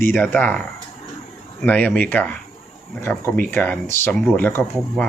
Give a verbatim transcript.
ดี Data ในอเมริกานะครับก็มีการสำรวจแล้วก็พบว่า